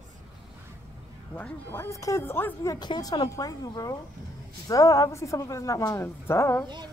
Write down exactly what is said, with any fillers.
Why, why these kids always be a kid trying to play you, bro? Duh, obviously some of it is not mine. Duh.